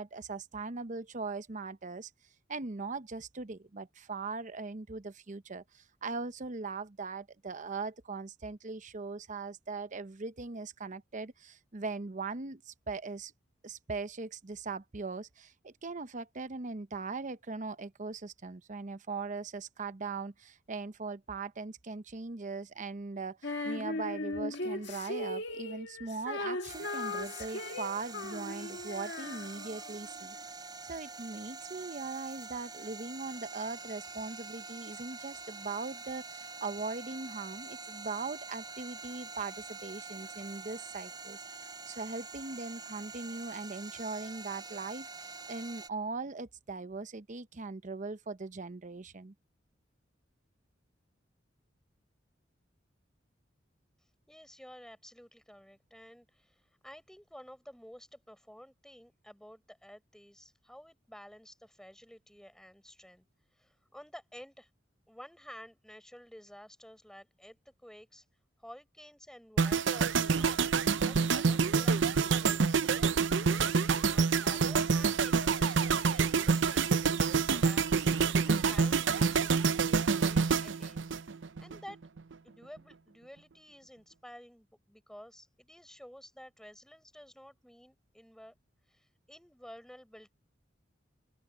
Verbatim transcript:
that a sustainable choice matters, and not just today but far into the future. I also love that the earth constantly shows us that everything is connected. When one spe- is species disappears, it can affect an entire econo- ecosystem. So when a forest is cut down, rainfall patterns can changes, and uh, nearby rivers And can it dry up. Even small seems action can ripple far beyond what we immediately see. So it makes me realize that living on the earth responsibility isn't just about the avoiding harm, it's about activity participations in these cycles. So helping them continue and ensuring that life in all its diversity can travel for the generation. Yes, you are absolutely correct. And I think one of the most profound thing about the earth is how it balances the fragility and strength. On the end, one hand, natural disasters like earthquakes, hurricanes, and wildfires can suddenly affect the ecosystem. On the other hand, human activity restores the damage, habitats, and communities again. And that dual- duality is inspiring b- because it is shows that resilience does not mean inver- invulnerability.